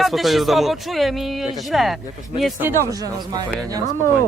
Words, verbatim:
Naprawdę się słabo czuję, mi jest źle. Mi jest niedobrze normalnie.